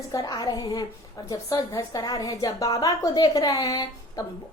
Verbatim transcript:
कर आ रहे हैं, और जब सज धज कर आ रहे हैं, जब बाबा को देख रहे हैं तब